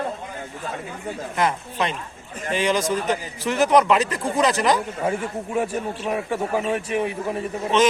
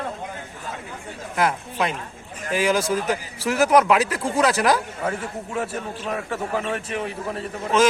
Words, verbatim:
হ্যাঁ ফাইন। এই হলো সুদীপ্ত। সুদীপ্ত তোমার বাড়িতে কুকুর আছে না? বাড়িতে কুকুর আছে, নতুন আর একটা দোকান হয়েছে, ওই দোকানে যেতে পারো।